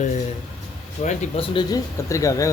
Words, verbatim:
twenty percentage கத்திரிக்காய் வேக